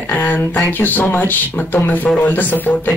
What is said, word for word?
And thank you so much, Mattomme, for all the support that